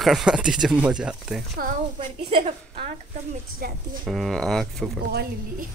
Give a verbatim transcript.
कड़वाती जब मजा आते हैं। हाँ ऊपर की तरफ आँख तब मिच जाती है। आँख पे